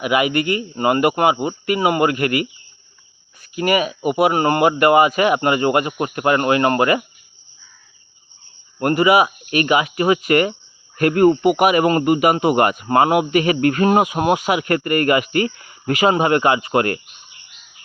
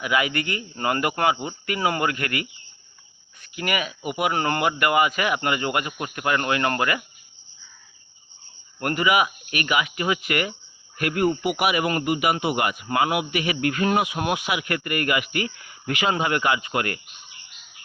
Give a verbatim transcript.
রায়দিঘি নন্দকুমারপুর তিন নম্বর ঘেরি। স্ক্রিনে ওপর নম্বর দেওয়া আছে, আপনারা যোগাযোগ করতে পারেন ওই নম্বরে। বন্ধুরা, এই গাছটি হচ্ছে হেভি উপকার এবং দুর্দান্ত গাছ। মানব দেহের বিভিন্ন সমস্যার ক্ষেত্রে এই গাছটি ভীষণভাবে কাজ করে।